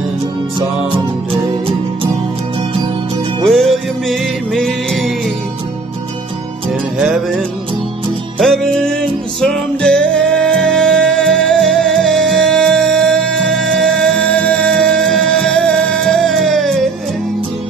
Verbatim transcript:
someday. Will you meet me in heaven, heaven someday?